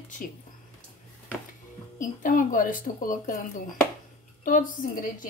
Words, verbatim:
Então, agora eu estou colocando todos os ingredientes